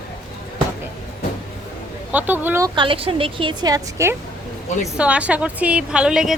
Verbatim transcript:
ওকে, কতগুলো কালেকশন দেখিয়েছি আজকে, সো আশা করছি ভালো লেগে